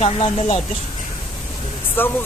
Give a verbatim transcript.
Kanlar nelerdir? İstanbul